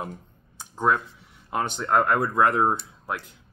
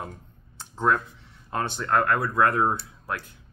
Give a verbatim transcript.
um, grip. Honestly, I, I would rather like